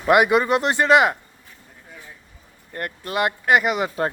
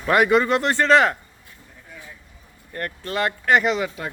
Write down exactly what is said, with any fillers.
ভাই গরু কত হয়েছে এটা? এক লাখ এক হাজার টাকা।